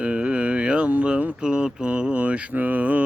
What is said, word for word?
Yandım tutuşlu